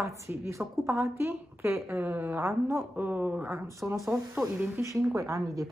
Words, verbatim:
ragazzi disoccupati che eh, hanno, eh, sono sotto i venticinque anni di età.